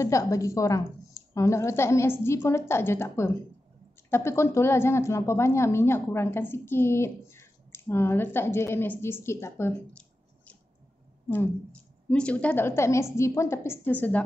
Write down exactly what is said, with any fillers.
tak bagi korang. Ha, nak letak M S G pun letak je, tak apa. Tapi kontrol lah, jangan terlampau banyak. Minyak kurangkan sikit. Ha, letak je M S G sikit, tak apa. Hmm. Ni Cik Utah tak letak M S G pun tapi still sedap.